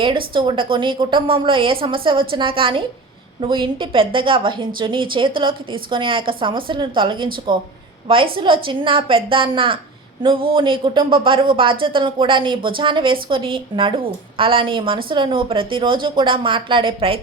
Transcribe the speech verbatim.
ఏడుస్తూ ఉండకు. నీ కుటుంబంలో ఏ సమస్య వచ్చినా కానీ నువ్వు ఇంటి పెద్దగా వహించు. నీ చేతిలోకి తీసుకొని ఆ యొక్క సమస్యలను తొలగించుకో. వయసులో చిన్న పెద్ద అన్న నువ్వు నీ కుటుంబ బరువు బాధ్యతలను కూడా నీ భుజాన వేసుకొని నడువు. అలా నీ మనసులో నువ్వు ప్రతిరోజు కూడా మాట్లాడే ప్రయత్నం